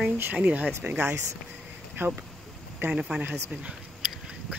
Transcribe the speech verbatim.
I need a husband, guys. Help Diana find a husband.